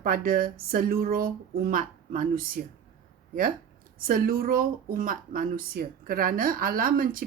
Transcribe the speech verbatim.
pada seluruh umat manusia. Ya, seluruh umat manusia. Kerana Allah menciptakan